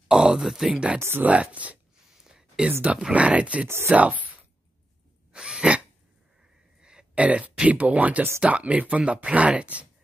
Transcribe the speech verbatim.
all the thing that's left is the planet itself. And if people want to stop me from the planet,